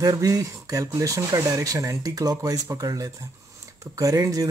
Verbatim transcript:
इधर भी कैलकुलेशन का डायरेक्शन एंटी क्लॉकवाइज पकड़ लेते हैं, तो करेंट